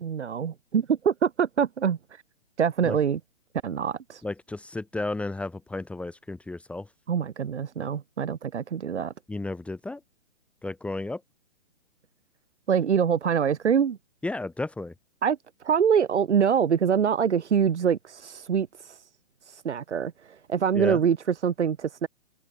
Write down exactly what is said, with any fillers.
No. Like Definitely cannot. like just sit down and have a pint of ice cream to yourself? Oh my goodness, no. I don't think I can do that. You never did that? Like growing up? Like eat a whole pint of ice cream? Yeah, definitely. I probably o- no, because I'm not like a huge like sweets snacker. If I'm gonna Yeah. reach for something to snack